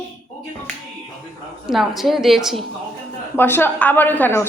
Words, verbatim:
নাও ছেড়ে দিয়েছি, বসো আবার ওখানে।